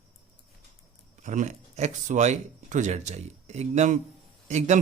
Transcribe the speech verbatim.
और मैं x Y to Z चाहिए, एकदम एकदम